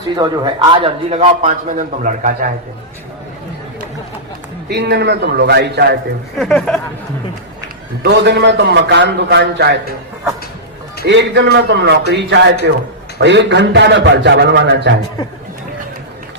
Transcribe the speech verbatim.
सीधा जो है आज अर्जी लगाओ, पांचवें दिन तुम लड़का चाहते हो, तीन दिन में तुम लुगाई चाहते हो, दो दिन में तुम मकान दुकान चाहते हो, एक दिन में तुम नौकरी चाहते हो और एक घंटा में पर्चा बनवाना चाहते हो।